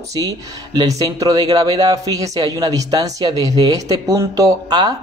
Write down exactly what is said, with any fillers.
¿sí? El centro de gravedad, fíjese, hay una distancia desde este punto A